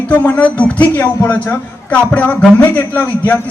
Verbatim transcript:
તો મને દુઃખથી કહેવું પડે છે કે આપણે આવા ગમે તેટલા વિદ્યાર્થી